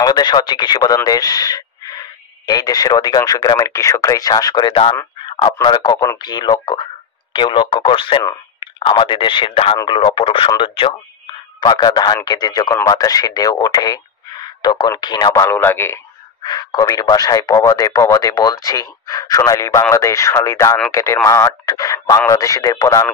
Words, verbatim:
বাংলাদেশ হচ্ছে কৃষি প্রধান দেশ। এই দেশের অধিকাংশ গ্রামের কৃষকরাই চাষ করে ধান। আপনারা কখন কি লক্ষ্য কেউ লক্ষ্য করছেন আমাদের দেশের ধানগুলোর অপরূপ সৌন্দর্য? পাকা ধান কেটে যখন বাতাসে ঢেউ ওঠে তখন কি না ভালো লাগে। কবির ভাষায় পবাদে পবাদে বলছি, সোনালী বাংলাদেশ, সোনালী ধান কেটের মাঠ, বাংলাদেশিদের প্রধান